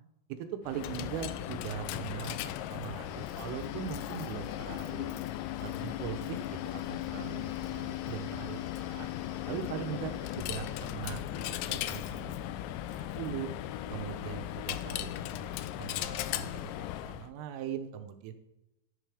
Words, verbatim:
Itu tuh paling enggak udah memaafkan, walaupun mungkin belum terlalu, eee, impulsif gitu ataupun belum terlalu cepat, tapi paling enggak udah pernah mengungkapkan perasaan tersebut, kemudian juga udah mengungkapkan perasaan orang lain, kemudian